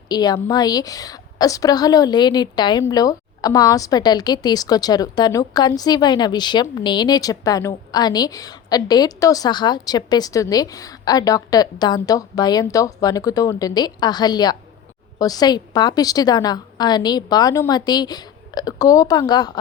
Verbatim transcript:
ఈ అమ్మాయి స్పృహలో లేని టైంలో మా హాస్పిటల్కి తీసుకొచ్చారు. తను కన్సీవ్ అయిన విషయం నేనే చెప్పాను అని డేట్తో సహా చెప్పేస్తుంది ఆ డాక్టర్. దాంతో భయంతో వణుకుతూ ఉంటుంది అహల్య. ఒసై పాపిష్టిదానా అని భానుమతి కోపంగా